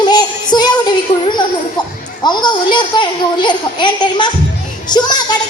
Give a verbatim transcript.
சுய உதவி குழுன்னு ஒன்று இருக்கும். உங்கள் ஊர்லேயும் இருக்கும், எங்கள் ஊர்லேயும் இருக்கும். ஏன் தெரியுமா? சும்மா கடை